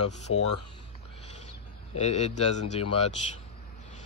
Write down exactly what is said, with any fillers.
of four. It, it doesn't do much.